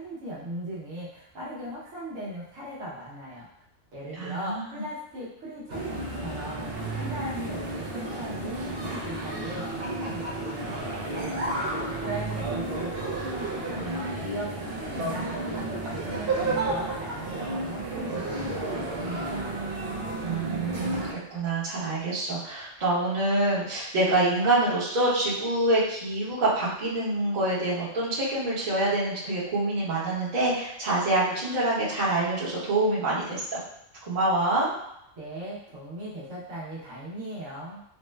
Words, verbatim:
탈레지아 검증이 빠르게 확산되는 사례가 많아요. 예를 들어 아. 플라스틱 프리 챌린지처럼 한사람들에게 손가락이 그랬구나. 잘 알겠어. 나 오늘 내가 인간으로서 지구의 기후가 바뀌는 거에 대한 어떤 책임을 지어야 되는지 되게 고민이 많았는데 자세하고 친절하게 잘 알려줘서 도움이 많이 됐어. 고마워. 네, 도움이 되셨다니 다행이에요.